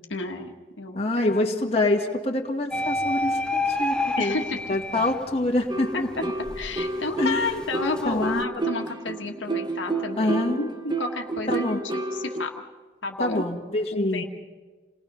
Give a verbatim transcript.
É, eu Ah, eu vou estudar isso para poder conversar sobre isso contigo, daí deve estar à altura. Então tá, então eu vou Tá. lá, vou tomar um cafezinho, aproveitar também, Aham. e qualquer Tá coisa a bom. gente se fala, tá Tá bom? bom, Um beijinho. beijo.